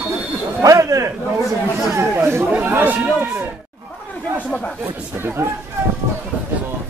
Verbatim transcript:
가야 돼.